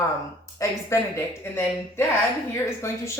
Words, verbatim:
um, Eggs Benedict. And then Dad here is going to show